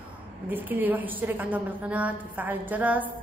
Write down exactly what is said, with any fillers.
بدي الكل يروح يشترك عندهم بالقناة ويفعل الجرس